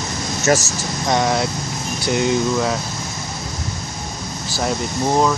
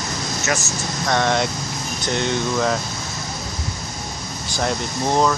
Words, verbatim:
just uh, to uh, say a bit more,